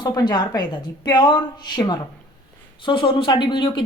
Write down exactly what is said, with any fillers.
ਸੌ ਪੰਜਾਹ ਰੁਪਏ ਦਾ ਜੀ, ਪਿਓਰ ਸ਼ਿਮਰ। ਸੋ ਤੁਹਾਨੂੰ ਸਾਡੀ ਵੀਡੀਓ